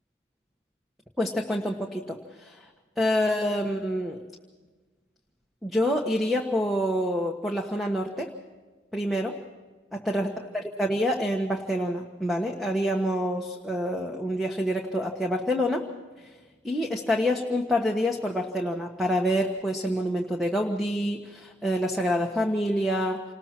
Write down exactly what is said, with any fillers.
Pues te cuento un poquito. Em, yo iría por, por la zona norte primero. Aterra- Aterrizaría en Barcelona, ¿vale? Haríamos eh, un viaje directo hacia Barcelona y estarías un par de días por Barcelona para ver pues el monumento de Gaudí, eh, la Sagrada Familia.